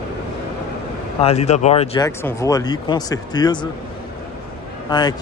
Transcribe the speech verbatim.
Ali da Bora Jackson, vou ali com certeza. Ah, aqui